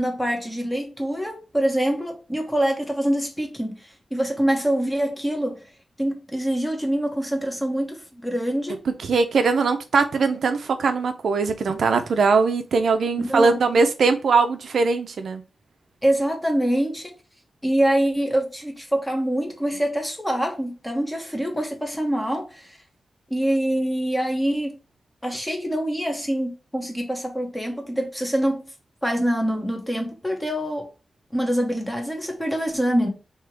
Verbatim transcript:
na parte de leitura, por exemplo, e o colega está fazendo speaking, e você começa a ouvir aquilo, tem, exigiu de mim uma concentração muito grande. Porque, querendo ou não, tu tá tentando focar numa coisa que não tá natural e tem alguém falando ao mesmo tempo algo diferente, né? Exatamente. E aí eu tive que focar muito, comecei até a suar, tava um dia frio, comecei a passar mal. E aí achei que não ia assim conseguir passar pelo tempo, que depois, se você não faz na- no, no tempo, perdeu uma das habilidades, aí você perdeu o exame.